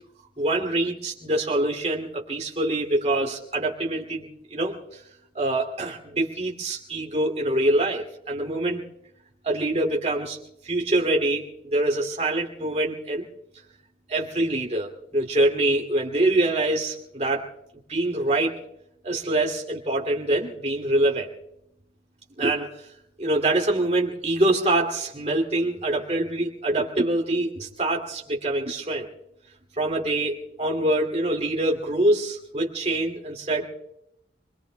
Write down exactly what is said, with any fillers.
One reached the solution uh, peacefully because adaptability, you know, uh, defeats ego in real life. And the moment a leader becomes future ready, there is a silent movement in every leader the journey when they realize that being right is less important than being relevant. And you know that is a moment ego starts melting, adaptability adaptability starts becoming strength. From a day onward, you know leader grows with change instead